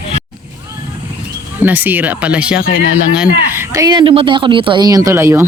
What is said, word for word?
Nasira pala siya, kaya nalangan. Kaya dumating ako dito, ayun yung tulay, oh.